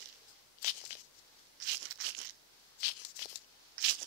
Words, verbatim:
(no speech)